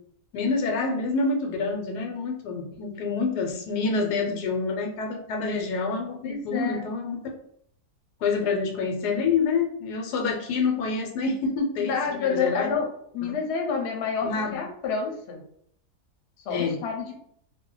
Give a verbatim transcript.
Minas Gerais mesmo é muito grande, né? Muito, tem muitas minas dentro de uma, né? Cada, cada região é uma Pois cultura, é. então é muita coisa para a gente conhecer. Nem, né? Eu sou daqui, não conheço nem um terço de Nada, Minas né? Ah, Gerais. não, Minas é enorme, é maior do que a Nada. França. Só o É. estado de